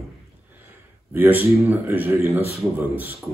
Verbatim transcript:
Věřím, že i na Slovensku